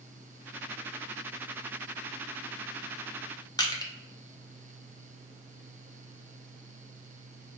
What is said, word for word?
(no speech)